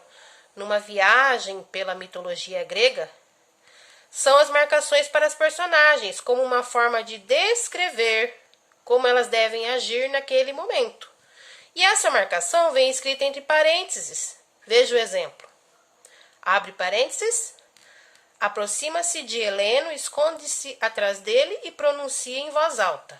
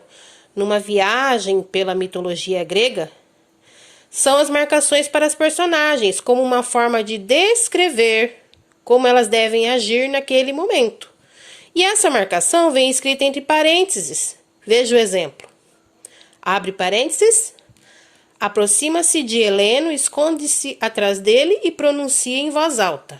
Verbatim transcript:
numa viagem pela mitologia grega, são as marcações para as personagens, como uma forma de descrever como elas devem agir naquele momento. E essa marcação vem escrita entre parênteses. Veja o exemplo. Abre parênteses. Aproxima-se de Heleno, esconde-se atrás dele e pronuncia em voz alta.